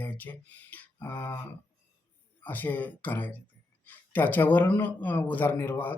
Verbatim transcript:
द्यायचे असे करायचे. त्याच्यावरून उदरनिर्वाह